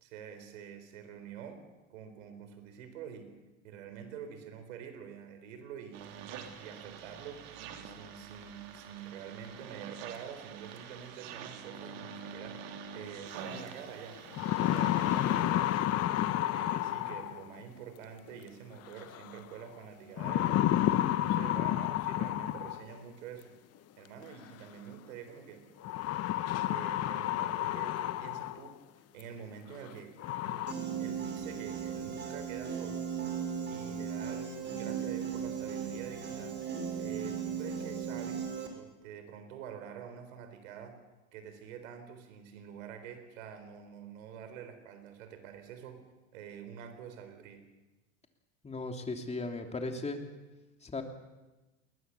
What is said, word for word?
se, se, se reunió con, con, con sus discípulos y, y realmente lo que hicieron fue herirlo, y herirlo y, y afectarlo sin, sin, sin realmente mediar palabras, sino que simplemente hacían las cosas y ni siquiera eh, estaban en la cara ya. Así que lo más importante y ese motor siempre fue la fanaticada de Dios. Si realmente reseña mucho eso, hermano, y también me gustaría como que piensas tú en el momento en el que él dice que él nunca queda solo y le da gracias a Dios por la sabiduría de quizás eh, tú crees que es sabio de, de pronto valorar a una fanaticada que te sigue tanto sin, sin lugar a qué, o sea, no, no, no darle la espalda, o sea, ¿te parece eso eh, un acto de sabiduría? No, sí, sí, a mí me parece, sa-